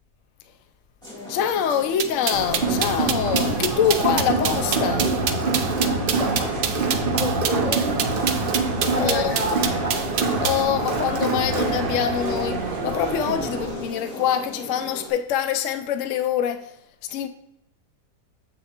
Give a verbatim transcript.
Ciao Ida, ciao, anche tu qua alla posta. Oh, ma quando mai non ne abbiamo noi? Ma proprio oggi dovevo venire qua che ci fanno aspettare sempre delle ore. Sti